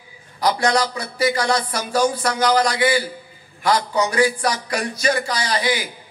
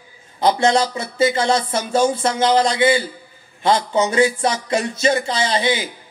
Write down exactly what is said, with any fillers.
आपल्याला प्रत्येकाला समजावून सांगावा लागेल हा काँग्रेसचा कल्चर काय आहे,